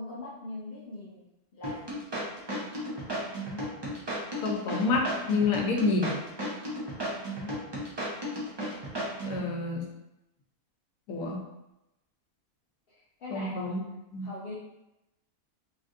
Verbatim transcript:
Không có mắt nhưng biết nhìn là không có mắt nhưng lại biết nhìn. Ờ... Ủa? Cái này hầu như